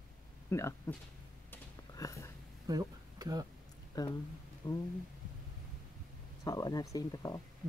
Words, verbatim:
No. ไม่รู้ก็ Um, mm, it's not one I've seen before.